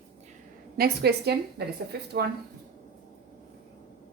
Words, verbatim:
Next question, that is the fifth one.